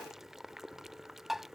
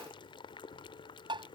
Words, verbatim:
(no speech)